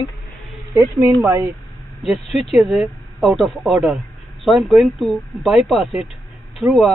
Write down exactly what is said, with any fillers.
It means my this switch is out of order, so I'm going to bypass it through a